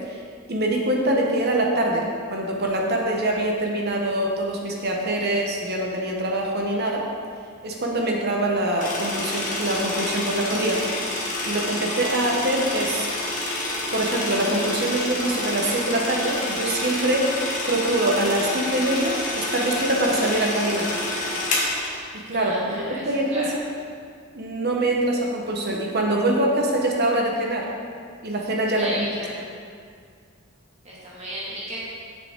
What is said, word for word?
Y me di cuenta de que era la tarde, cuando por la tarde ya había terminado todos mis quehaceres, ya no tenía trabajo ni nada, es cuando me entraba la conclusión rotatoria. Y lo que empecé a hacer es, por ejemplo, la conclusión de turnos a las seis de la tarde, yo siempre procuro a las cinco y media estar vestida para salir a caminar. Y claro, no me entra esa compulsión. Y cuando vuelvo a casa ya está hora de cenar. Y la cena ya la he hecho.